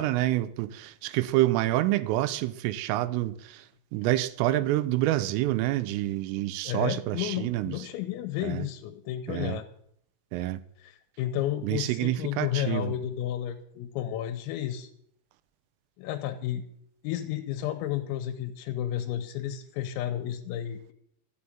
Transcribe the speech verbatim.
né? Acho que foi o maior negócio fechado da história do Brasil, né? De, de soja para a China. Não cheguei a ver é, isso, tem que olhar. É, é. Então, bem o significativo. Do real e do dólar com commodity é isso. Ah, tá. E, e, e só uma pergunta para você que chegou a ver essa notícia. Eles fecharam isso daí